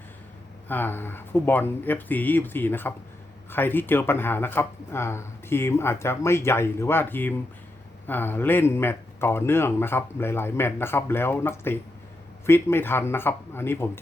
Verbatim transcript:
ฟุตบอล เอฟ ซี ยี่สิบสี่นะครับใครที่เจอปัญหานะครับทีมอาจจะไม่ใหญ่หรือว่าทีมเล่นแมตช์ต่อเนื่องนะครับหลายๆแมตช์นะครับแล้วนักเตะฟิตไม่ทันนะครับอันนี้ผม